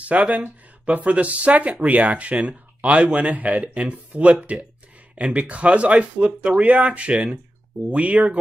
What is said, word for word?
seven. But for the second reaction, I went ahead and flipped it. And because I flipped the reaction, we are going